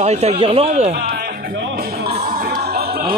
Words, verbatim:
Arrête ta guirlande.